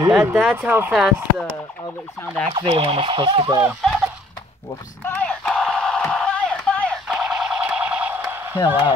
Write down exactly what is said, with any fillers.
That, that's how fast the other sound activated one is supposed to go. Whoops. Fire! Fire! Fire! Yeah, wow.